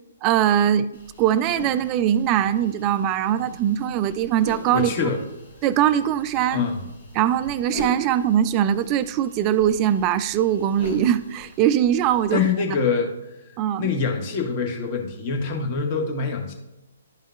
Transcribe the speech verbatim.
呃，国内的那个云南你知道吗？然后它腾冲有个地方叫高黎贡，我去了，对，高黎贡山。嗯，然后那个山上可能选了个最初级的路线吧，十五公里，也是一上午就。但是那个那个嗯，氧气会不会是个问题？因为他们很多人都都买氧气。